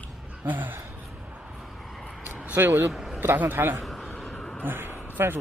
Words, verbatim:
唉，所以我就不打算谈了。唉，番薯。